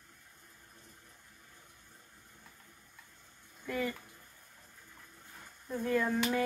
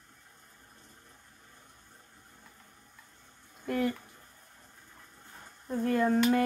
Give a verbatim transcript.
Wir, wir